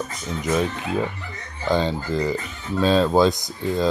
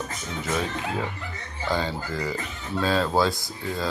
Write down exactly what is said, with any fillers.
enjoy किया and uh, मैं voice